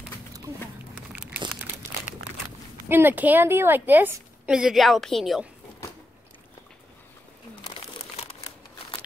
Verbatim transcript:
And the candy like this is a jalapeno.